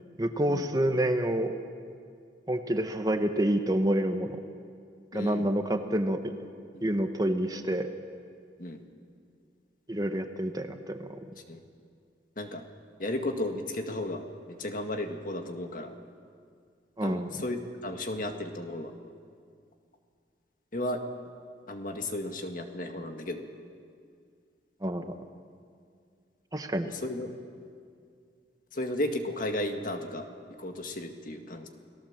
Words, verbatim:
向こう数年を本気で捧げていいと思えるものが何なのかっていうのをいうのを問いにして、うん、いろいろやってみたいなっていうのは思う。なんかやることを見つけた方がめっちゃ頑張れる方だと思うから、多分そういう多分性に合ってると思うわ。俺はあんまりそういうの性に合ってない方なんだけど。ああ、確かにそういうのそういうので結構海外インターンとか行こうとしてるっていう感じ。